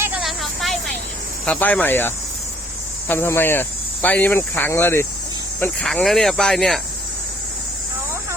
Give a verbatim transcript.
แม่กำลังทำป้ายใหม่ทำป้ายใหม่เหรอทำทำไมอ่ะป้ายนี้มันขังแล้วดิมันขังแล้วเนี่ยป้ายเนี่ย